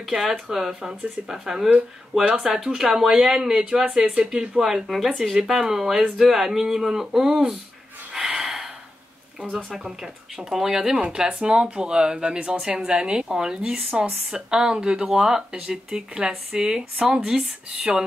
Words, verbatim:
quatre, enfin euh, tu sais c'est pas fameux, ou alors ça touche la moyenne mais tu vois c'est pile poil. Donc là si j'ai pas mon S deux à minimum onze, onze heures cinquante-quatre. Je suis en train de regarder mon classement pour euh, bah, mes anciennes années. En licence un de droit, j'étais classée cent dix sur